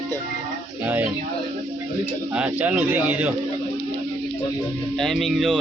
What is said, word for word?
હા એમ હા ચાલુ થઈ ગઈ જો ટાઈમિંગ જો